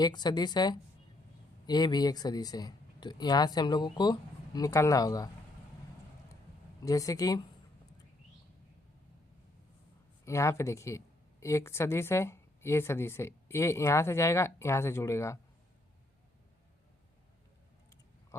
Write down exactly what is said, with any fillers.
एक सदिश है, ए भी एक सदिश है, तो यहाँ से हम लोगों को निकालना होगा। जैसे कि यहाँ पे देखिए एक सदिश है, ए सदिश है, ए यहाँ से जाएगा यहाँ से जुड़ेगा